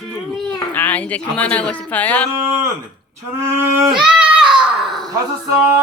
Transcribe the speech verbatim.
아 이제 그만하고 싶어요? 저는 저는 다섯 살.